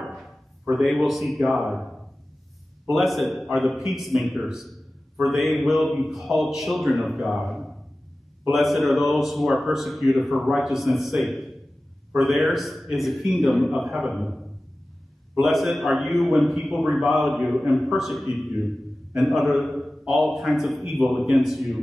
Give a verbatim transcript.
for they will see God. Blessed are the peacemakers, for they will be called children of God. Blessed are those who are persecuted for righteousness' sake, for theirs is the kingdom of heaven. Blessed are you when people revile you and persecute you and utter all kinds of evil against you